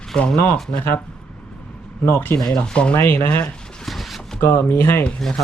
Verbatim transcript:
กล่องนอกนะครับนอกที่ไหนหรอกล่องในนะฮะก็มีให้นะครับ